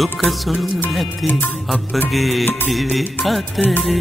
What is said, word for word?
දුක සුන් නැති අපගේ දිවි අතරේ